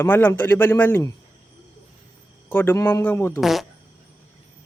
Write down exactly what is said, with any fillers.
Malam tak boleh baling-baling. Kau demam ke apa tu?